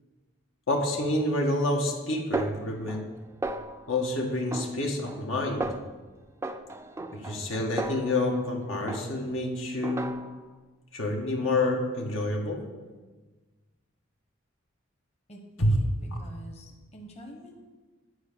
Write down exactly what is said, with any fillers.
Focusing inward allows deeper improvement, also brings peace of mind. Would you say letting go of comparison made you journey more enjoyable? It did because enjoyment